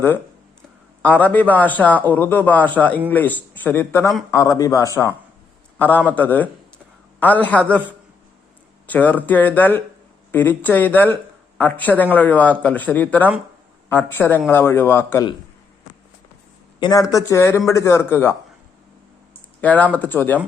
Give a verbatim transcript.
അറബി ഭാഷ, ഉറുദു ഭാഷ, ഇംഗ്ലീഷ്. ശരിയുത്തരം അറബി ഭാഷ. ആറാമത്തത് അൽ ഹദഫ്, ചേർത്തെഴുതൽ, പിരിച്ചെഴുതൽ, അക്ഷരങ്ങൾ ഒഴിവാക്കൽ. ശരിയുത്തരം അക്ഷരങ്ങളെ ഒഴിവാക്കൽ. ഇനി അടുത്ത ചേരുംപടി ചേർക്കുക. ഏഴാമത്തെ ചോദ്യം